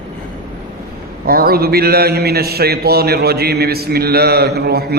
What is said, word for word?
أعوذ بالله من الشيطان الرجيم بسم الله الرحمن